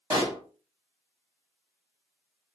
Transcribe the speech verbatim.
(no speech)